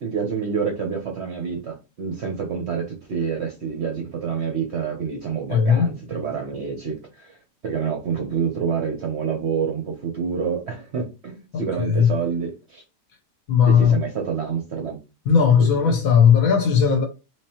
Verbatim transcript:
Il viaggio migliore che abbia fatto nella mia vita, mhmm, senza contare tutti i resti di viaggi che ho fatto nella mia vita, quindi diciamo Mh-mh. vacanze, trovare amici, perché almeno appunto ho potuto trovare, diciamo, lavoro, un po' futuro, sicuramente Okay. soldi. Te ci sei Ma mai stato ad Amsterdam? no, non ci sono mai stato. Da ragazzo ci sarei anda